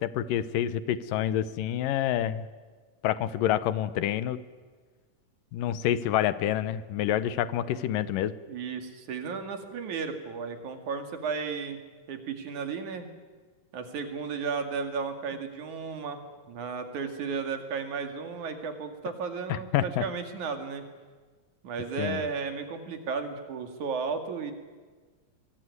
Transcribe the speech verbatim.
Até porque seis repetições assim é para configurar como um treino. Não sei se vale a pena, né? Melhor deixar como aquecimento mesmo. Isso, seis nas primeiras, pô. Aí conforme você vai repetindo ali, né? Na segunda já deve dar uma caída de uma. Na terceira já deve cair mais um. Aí daqui a pouco você tá fazendo praticamente nada, né? Mas é, é meio complicado. Tipo, eu sou alto e